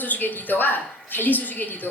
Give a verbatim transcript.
조직의 리더와 관리 조직의 리더